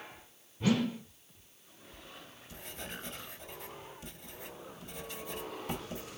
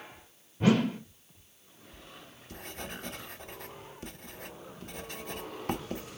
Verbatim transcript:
(no speech)